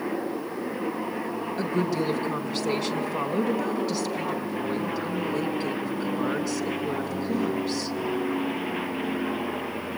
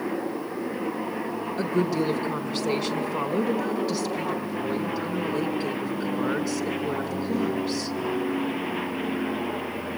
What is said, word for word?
A good deal of conversation followed about a disputed point in a late game of cards at one of the clubs.